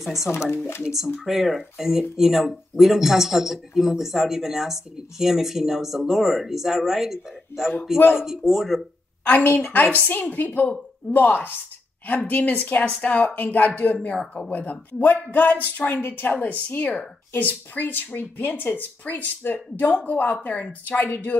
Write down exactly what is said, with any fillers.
find someone that needs some prayer. And, you know, we don't cast out the demon without even asking him if he knows the Lord. Is that right? That would be well, like the order. I mean, I've seen people lost, have demons cast out, and God do a miracle with them. What God's trying to tell us here is preach repentance. Preach the, don't go out there and try to do it